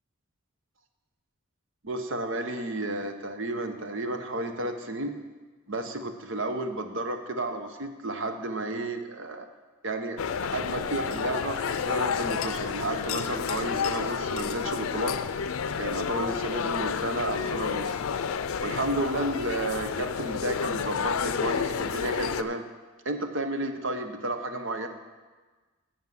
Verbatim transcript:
بص انا بقالي آه، تقريبا تقريبا حوالي ثلاث سنين. بس كنت في الاول بتدرب كده على بسيط لحد ما ايه آه، يعني اجمد كده في اللعبه سنه ألفين واتناشر. قعدت مثلا حوالي سنه ونص ما نزلتش بطولات. كان يعتبر لسه نازل من سنه او سنه ونص. والحمد لله الكابتن بتاعي كان مظبطني كويس والدنيا كانت تمام. انت بتعمل ايه؟ طيب بتلعب حاجه معينه؟